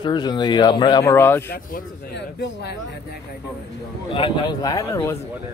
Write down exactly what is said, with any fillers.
In the uh, El Mirage. That's, that's what's his name? Yeah, Bill Lattin had that guy do it. Uh, that was Lattin, or was it?